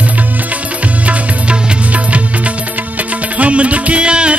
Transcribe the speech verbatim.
हम दुखिया